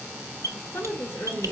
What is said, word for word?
Some of this early